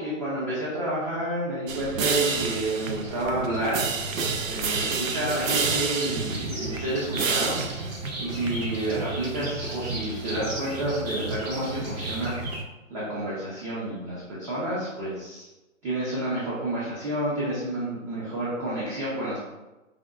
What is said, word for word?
Y cuando empecé a trabajar me di cuenta de que me gustaba hablar, este, escuchar a la gente y ser escuchado. Y si aplicas o si te das cuenta de verdad cómo es que funciona la conversación en las personas, pues tienes una mejor conversación, tienes una mejor conexión con las